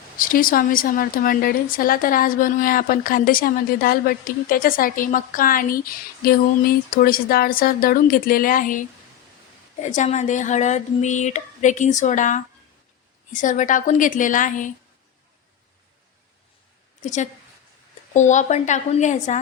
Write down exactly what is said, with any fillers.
श्री स्वामी समर्थ मंडळी, चला तर आज बनवूया आपण खानदेशामध्ये दालबट्टी। त्याच्यासाठी मक्का आणि गहू मी थोडेसे जाडसर दळून घेतलेले आहे। त्याच्यामध्ये हळद, मीठ, बेकिंग सोडा हे सर्व टाकून घेतलेला आहे। त्याच्यात ओवा पण टाकून घ्यायचा।